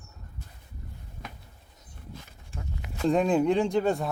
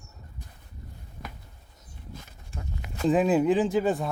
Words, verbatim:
선생님, 이런 집에서